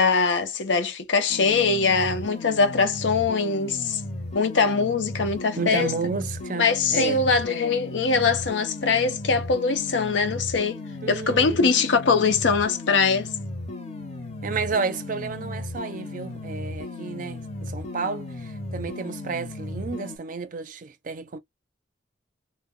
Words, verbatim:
a cidade fica cheia, muitas atrações, muita música, muita festa. Muita música. Mas tem é, um lado é. ruim em relação às praias, que é a poluição, né? Não sei. Eu fico bem triste com a poluição nas praias. É, mas ó, esse problema não é só aí, viu? É, aqui, né, em São Paulo, também temos praias lindas também, depois eu te até recomendo